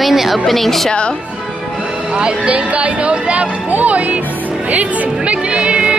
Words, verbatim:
Doing the opening show. I think I know that voice. It's Mickey.